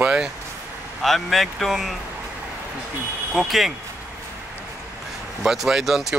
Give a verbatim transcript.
Why? I'm making cooking. But why don't you